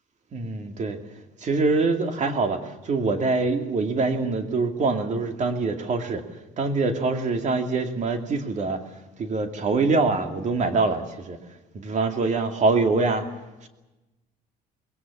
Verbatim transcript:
嗯，对，其实还好吧，就是我在我一般用的都是逛的都是当地的超市，当地的超市像一些什么基础的这个调味料啊，我都买到了。其实，你比方说像蚝油呀，